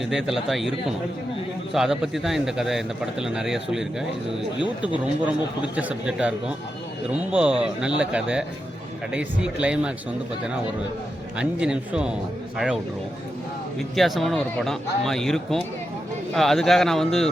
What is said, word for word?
இதயத்தில் தான் இருக்கணும். ஸோ அதை பற்றி தான் இந்த கதை இந்த படத்தில் நிறைய சொல்லியிருக்கேன். இது யூத்துக்கு ரொம்ப ரொம்ப பிடிச்ச சப்ஜெக்டாக இருக்கும். ரொம்ப நல்ல கதை. கடைசி கிளைமேக்ஸ் வந்து பார்த்திங்கன்னா ஒரு அஞ்சு நிமிஷம் அழ விட்டுருவோம். வித்தியாசமான ஒரு படமாக இருக்கும். அதுக்காக நான் வந்து